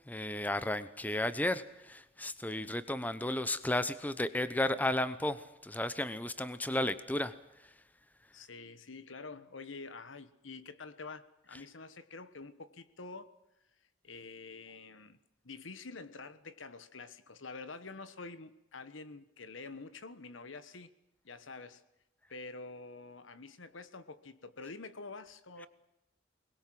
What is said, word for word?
Eh, arranqué ayer. Estoy retomando los clásicos de Edgar Allan Poe. Tú sabes que a mí me gusta mucho la lectura. Sí, sí, claro. Oye, ay, ¿y qué tal te va? A mí se me hace, creo que un poquito eh, difícil entrar de que a los clásicos. La verdad, yo no soy alguien que lee mucho, mi novia sí, ya sabes, pero a mí sí me cuesta un poquito. Pero dime cómo vas, cómo vas.